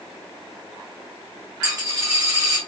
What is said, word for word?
(no speech)